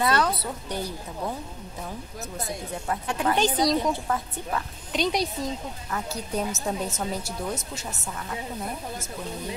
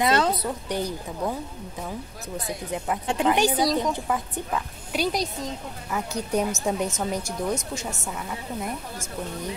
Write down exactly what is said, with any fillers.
feito sorteio, tá bom? Então, se você quiser participar, é trinta e cinco. Ainda dá tempo de participar. trinta e cinco. Aqui temos também somente dois puxa-saco, né? Disponíveis.